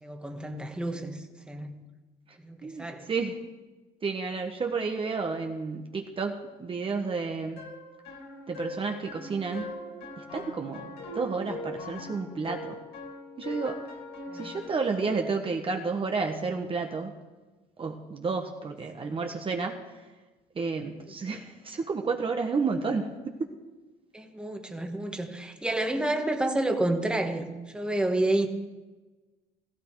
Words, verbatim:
Llego con tantas luces, o sea, es lo que sale. Sí, sí, ni hablar. Yo por ahí veo en TikTok videos de, de personas que cocinan y están como dos horas para hacerse un plato. Y yo digo, si yo todos los días le tengo que dedicar dos horas a hacer un plato, o dos, porque almuerzo, cena, eh, son como cuatro horas, es un montón. Es mucho, es mucho. Y a la misma vez me pasa lo contrario. Yo veo videitos